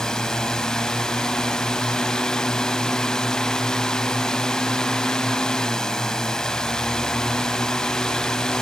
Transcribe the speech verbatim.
(no speech)